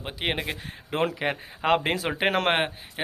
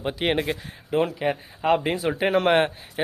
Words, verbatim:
பற்றி எனக்கு don't care அப்படின்னு சொல்லிட்டு நம்ம